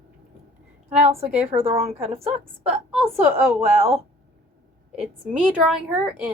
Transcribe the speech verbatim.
And I also gave her the wrong kind of socks, but also, oh well. It's me drawing her in